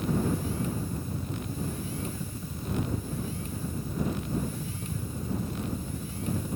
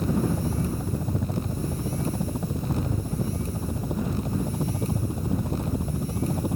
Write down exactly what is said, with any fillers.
(no speech)